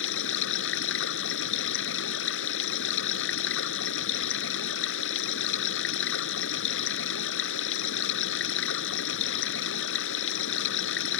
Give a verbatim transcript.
(no speech)